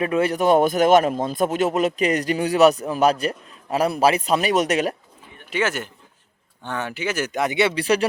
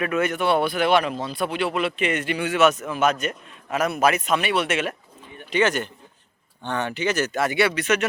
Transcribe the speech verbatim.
Update রয়েছে তো অবশ্যই দেখো। আর মনসা পুজো উপলক্ষে এইচডি মিউজিক বাজছে আর বাড়ির সামনেই বলতে গেলে, ঠিক আছে? হ্যাঁ ঠিক আছে, আজকে বিসর্জন